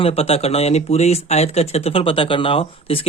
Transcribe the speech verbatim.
में पता करना हो, यानी पूरे इस आयत का क्षेत्रफल पता करना हो, तो इसके